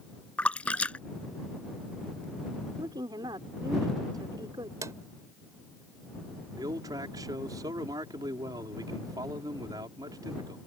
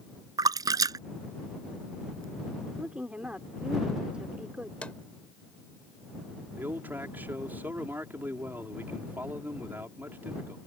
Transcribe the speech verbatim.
Looking him up, you took a good. The old tracks show so remarkably well that we can follow them without much difficulty.